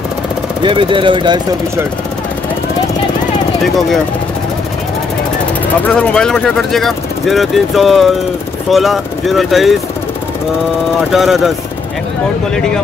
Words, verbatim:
ये भी दे रहे हो ढाई सौ रुपये शर्ट। ठीक हो गया। अपना सर मोबाइल नंबर शेयर कर दीजिएगा। जीरो तीन सौ सोलह जीरो तेईस अठारह दस। एक्सपोर्ट क्वालिटी का